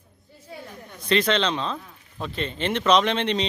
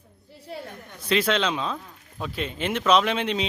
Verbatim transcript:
శ్రీశైలమా? Okay, ఏంది problem ఏంది మీ